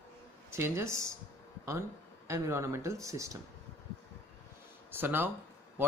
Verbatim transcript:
changes on environmental system. So now